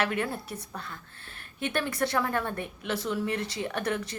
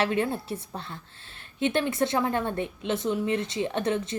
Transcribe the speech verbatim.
हा व्हिडिओ नक्कीच पहा. इथं मिक्सरच्या भांड्यामध्ये लसूण, मिरची, अद्रक,